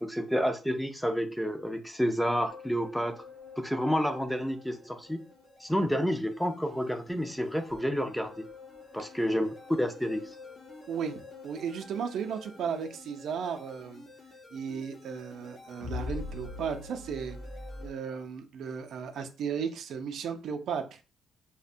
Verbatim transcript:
Donc c'était Astérix avec, euh, avec César, Cléopâtre. Donc c'est vraiment l'avant-dernier qui est sorti. Sinon, le dernier, je ne l'ai pas encore regardé, mais c'est vrai, il faut que j'aille le regarder. Parce que j'aime beaucoup d'Astérix. Oui, oui, et justement, celui dont tu parles avec César euh, et euh, euh, la reine Cléopâtre, ça c'est euh, le euh, Astérix Mission Cléopâtre.